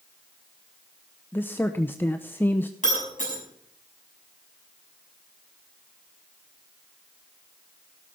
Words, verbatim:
This circumstance seems...